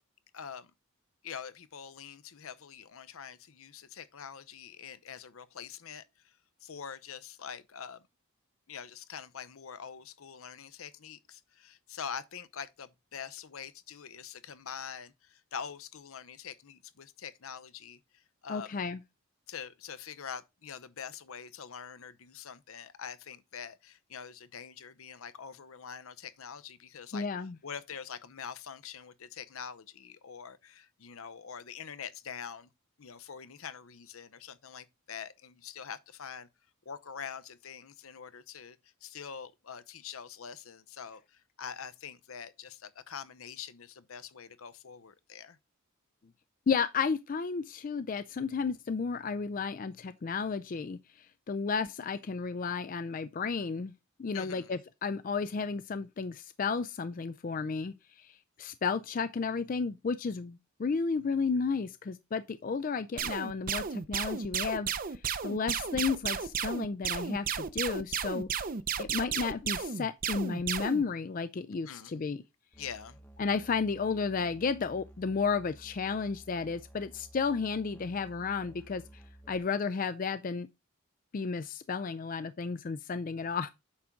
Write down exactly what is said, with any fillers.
Um, you know, that people lean too heavily on trying to use the technology and as a replacement for just like, um, you know, just kind of like more old school learning techniques. So I think like the best way to do it is to combine the old school learning techniques with technology. Um, Okay. to to figure out, you know, the best way to learn or do something. I think that, you know, there's a danger of being like over reliant on technology because like Yeah. what if there's like a malfunction with the technology or, you know, or the internet's down, you know, for any kind of reason or something like that, and you still have to find workarounds and things in order to still uh, teach those lessons. So I, I think that just a, a combination is the best way to go forward there. Yeah, I find too that sometimes the more I rely on technology, the less I can rely on my brain. You know, like Hmm. if I'm always having something spell something for me, spell check and everything, which is really, really nice. Cause, but the older I get now and the more technology we have, the less things like spelling that I have to do. So it might not be set in my memory like it used to be. Yeah. And I find the older that I get, the o- the more of a challenge that is. But it's still handy to have around because I'd rather have that than be misspelling a lot of things and sending it off.